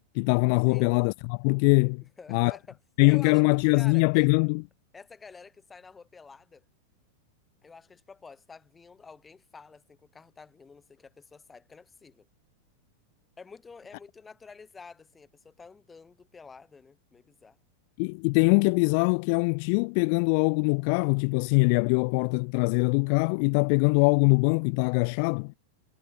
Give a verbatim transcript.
que tava na rua Sim. pelada, sei lá, porque ah, tem um Eu que era acho que, uma cara, tiazinha pegando. essa galera que sai na rua pelada, eu acho que é de propósito. Tá vindo, alguém fala assim que o carro tá vindo, não sei o que, a pessoa sai, porque não é possível. É muito, é muito naturalizado, assim, a pessoa tá andando pelada, né? Meio bizarro. E, e tem um que é bizarro, que é um tio pegando algo no carro, tipo assim, ele abriu a porta traseira do carro e tá pegando algo no banco e tá agachado.